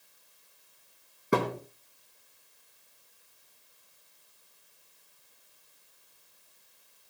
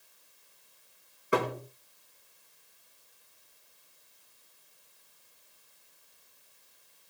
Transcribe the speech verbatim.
(no speech)